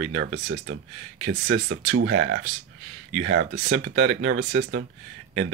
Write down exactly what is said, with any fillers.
nervous system consists of two halves. You have the sympathetic nervous system and